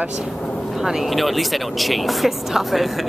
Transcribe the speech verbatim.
Honey. You know, at least I don't chafe. Okay, stop it.